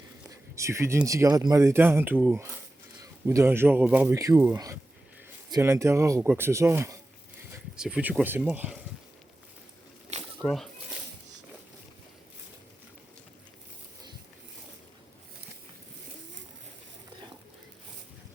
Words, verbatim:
Il suffit d'une cigarette mal éteinte ou, ou d'un genre barbecue fait à l'intérieur ou quoi que ce soit. C'est foutu quoi, c'est mort. Quoi ?